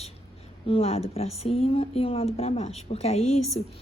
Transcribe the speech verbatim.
Um lado para cima e um lado para baixo, porque aí isso